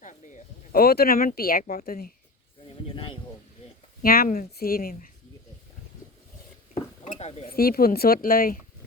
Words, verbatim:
โอ้ตัวนั้นมันเปียกบอกตัวนี้ตัวนี้มันอยู่ในโอ่งงามสีนี่นะสีผุ่นสดเลย